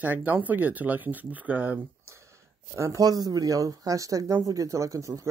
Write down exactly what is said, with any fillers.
Hashtag don't forget to like and subscribe. And pause this video. Hashtag don't forget to like and subscribe.